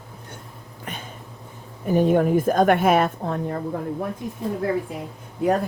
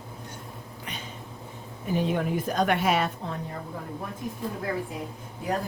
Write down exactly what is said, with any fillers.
And then you're going to use the other half on your, we're going to do one teaspoon of everything. The other